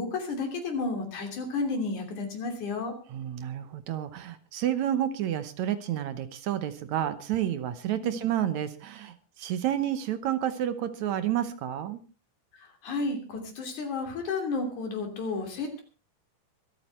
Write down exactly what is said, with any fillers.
動かすだけでも体調管理に役立ちますよ。うん、なるほど。水分補給やストレッチならできそうですが、つい忘れてしまうんです。自然に習慣化するコツはありますか？はい、コツとしては普段の行動とセット